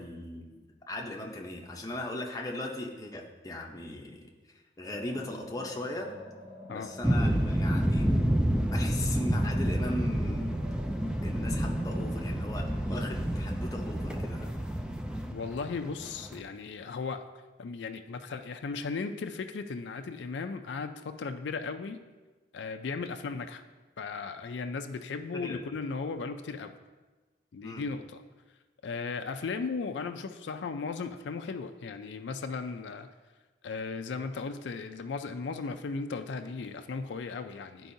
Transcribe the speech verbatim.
عادل امام كان ايه؟ عشان انا هقول لك حاجه دلوقتي هي يعني غريبه الاطوار شويه، اه. بس انا يعني بحس ان عادل امام الناس حابه اوفر، يعني هو واخد حدوته اوفر كده. والله بص، يعني هو يعني ما تخل... احنا مش هننكر فكرة ان عادل امام قعد فترة كبيرة قوي آه، بيعمل افلام ناجحة، فهي الناس بتحبه لكون ان هو بقاله كتير قوي. دي دي امم نقطة. آه، افلامه انا بشوف بصراحة معظم افلامه حلوة، يعني مثلا آه، زي ما انت قلت، معظم معظم الافلام اللي انت قلتها دي افلام قوية قوي يعني.